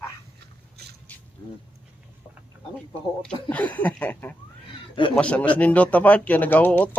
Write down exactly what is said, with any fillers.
Ah. Hmm. Anong pahuot? Mas mas nindot ta part kaya nagahuot.